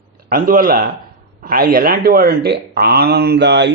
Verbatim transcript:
అందువల్ల ఆయన ఎలాంటి వాడంటే ఆనందాయి